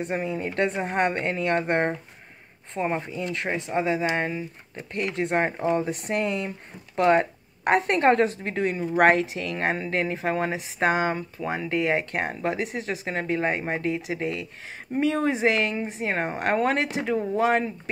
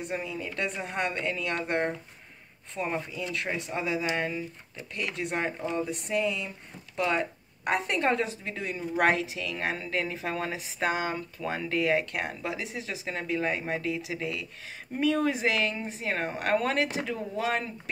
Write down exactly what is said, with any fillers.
I mean, it doesn't have any other form of interest other than the pages aren't all the same, but I think I'll just be doing writing, and then if I want to stamp one day I can. But this is just going to be like my day-to-day musings, you know. I wanted to do one